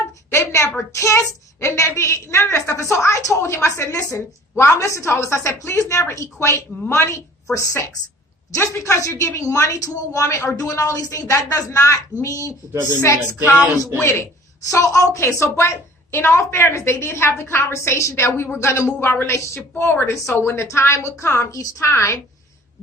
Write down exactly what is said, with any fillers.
They've never kissed. They've never none of that stuff. And so I told him, I said, listen, while I'm listening to all this, I said, please never equate money for sex. Just because you're giving money to a woman or doing all these things, that does not mean sex mean comes with it. So, okay, so, but in all fairness, they did have the conversation that we were going to move our relationship forward. And so when the time would come, each time,